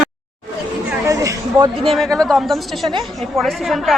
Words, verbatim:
বদ্দি নেমে গেল দমদম স্টেশনে। এই পরের স্টেশনটা